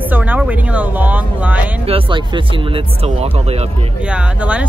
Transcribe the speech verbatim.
So now we're waiting in a long line. It took us like fifteen minutes to walk all the way up here. Yeah, the line is